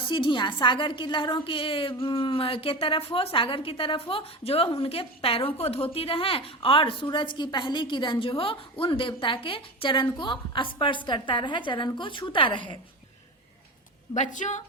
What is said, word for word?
सीढ़ियाँ सागर की लहरों के के तरफ हो, सागर की तरफ हो, जो उनके पैरों को धोती रहें, और सूरज की पहली किरण जो हो उन देवता के चरण को स्पर्श करता रहे, चरण को छूता रहे। बच्चों,